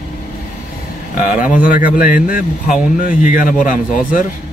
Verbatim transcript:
Ramazon aka bilan endi bu qovunni yegani boramiz hozir.